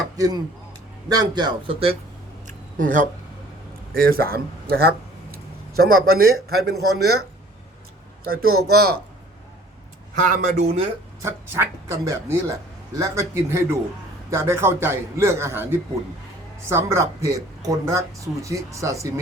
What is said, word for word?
กินย่างแจ่วสเต็กนี่ครับ เอ สาม นะครับสำหรับวันนี้ใครเป็นคอเนื้อตาโจ้ก็พามาดูเนื้อชัดๆกันแบบนี้แหละและก็กินให้ดูจะได้เข้าใจเรื่องอาหารญี่ปุ่นสำหรับเพจคนรักซูชิซาซิมิ